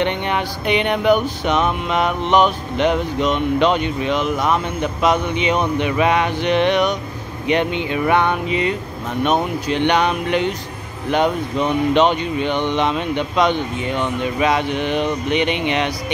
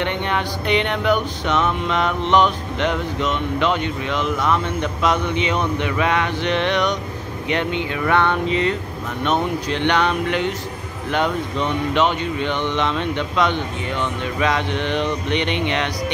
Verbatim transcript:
Sitting as in a boat, summer lost, love is gone, dodgy real. I'm in the puzzle, you on the razzle. Get me around you, my nonchalant blues. Love is gone, dodgy real. I'm in the puzzle, you on the razzle. Bleeding as